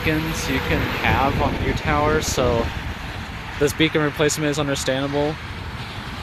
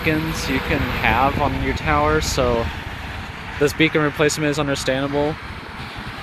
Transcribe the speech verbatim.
beacons you can have on your tower, so this beacon replacement is understandable.